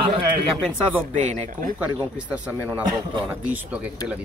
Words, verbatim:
Perché ha pensato bene, comunque a riconquistarsi almeno una poltrona, visto che quella di